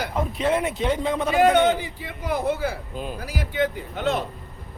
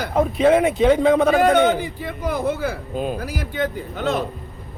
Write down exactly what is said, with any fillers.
ಅವ್ರು ಕೇಳೇನೆ ಕೇಳಿದ್ಮ್ಯಾಗ ಮಾತಾಡ್ತಾನೆ. ನೀ ಕೇಳ್ಕೊ ಹೋಗ, ನನಗೇನ್ ಕೇಳ್ತಿ? ಹಲೋ